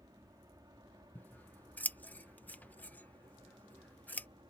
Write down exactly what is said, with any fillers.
(no speech)